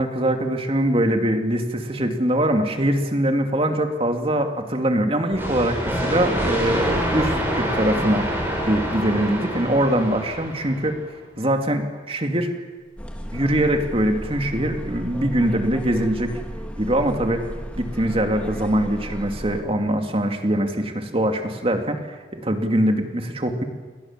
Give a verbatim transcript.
Kız arkadaşımın böyle bir listesi şeklinde var ama şehir isimlerini falan çok fazla hatırlamıyorum. Ama ilk olarak mesela Üsküp tarafına bir gidelim dedik. Yani oradan başlayalım çünkü zaten şehir yürüyerek böyle bütün şehir bir günde bile gezilecek gibi ama tabii gittiğimiz yerlerde zaman geçirmesi, ondan sonra işte yemesi, içmesi, dolaşması derken e, tabii bir günde bitmesi çok